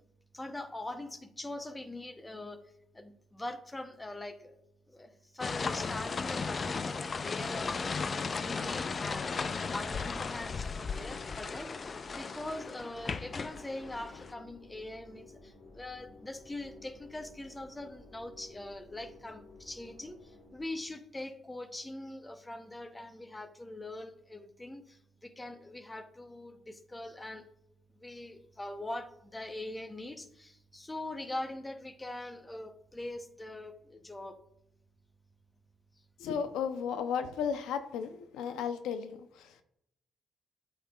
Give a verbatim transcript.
For the audits which also we need uh, uh, work from uh, like uh, for starting the container where uh, we need uh, auditing has there for that, because uh, everyone saying after coming A I means uh, the skill technical skills also now ch- uh, like come changing. We should take coaching uh, from that, and we have to learn everything. We can we have to discuss, and we uh, what the A I needs. So regarding that, we can uh, place the job. So, uh, wha what will happen? I- I'll tell you.